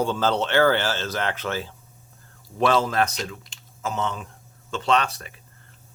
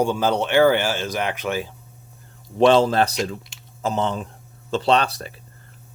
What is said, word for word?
the metal area is actually well nested among the plastic.